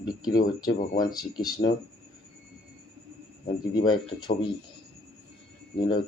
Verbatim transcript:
বিক্রি হচ্ছে ভগবান শ্রীকৃষ্ণ। দিদিভাই একটা ছবি নিল।